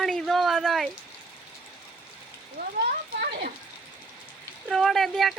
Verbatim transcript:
પાણી જોવા જાય રોડે બે